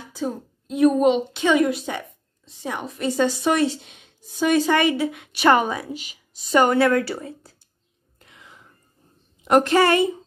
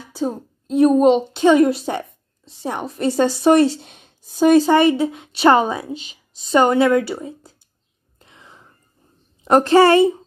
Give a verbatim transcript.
to you will kill yourself. Self. It's a suicide challenge, so never do it. Okay?